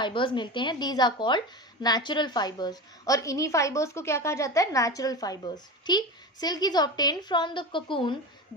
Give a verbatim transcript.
Fibres मिलते हैं, these are called natural fibres, और इन्हीं फाइबर्स को क्या कहा जाता है, नेचुरल फाइबर्स। ठीक, silk is obtained from the cocoon